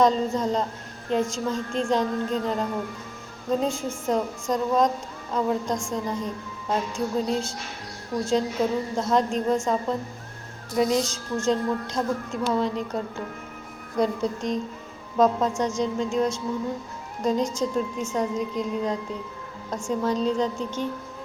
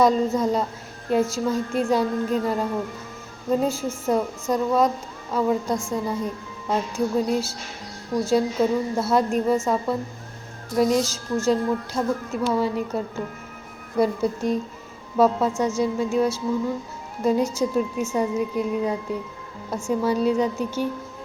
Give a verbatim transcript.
चालू झाला याची माहिती जाणून घेणार आहोत. गणेश उत्सव सर्वात आवडता सण आहे. पार्थिव गणेश पूजन करून दहा दिवस आपण गणेश पूजन मोठ्या भक्तिभावाने करतो. गणपती बाप्पाचा जन्मदिवस म्हणून गणेश चतुर्थी साजरी केली जाते. असे मानले जाते की